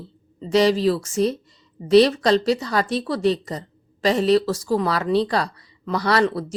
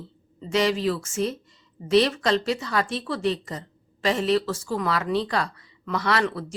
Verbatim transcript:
देवयोग से देव कल्पित हाथी को देखकर पहले उसको मारने का महान उद्देश्य